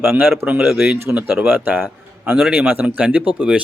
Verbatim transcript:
బంగారపు రంగులో వేయించుకున్న తర్వాత అందులో మాత్రం కందిపప్పు వేసి